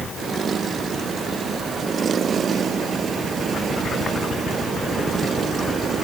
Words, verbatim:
(no speech)